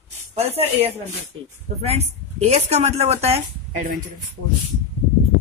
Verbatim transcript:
Pulsar A S one fifty. तो friends A S का मतलब होता है एडवेंचरस स्पोर्ट्स।